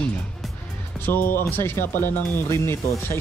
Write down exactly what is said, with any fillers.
niya. So ang size nga pala ng rim nito, size